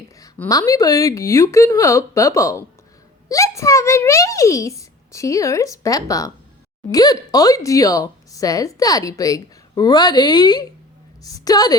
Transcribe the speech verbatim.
Mummy Pig, you can help Peppa. Let's have a race, cheers Peppa. Good idea, says Daddy Pig. Ready, steady.